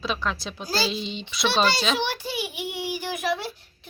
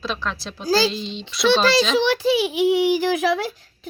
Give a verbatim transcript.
brokacie po tej przygodzie. Tutaj złoty i różowy,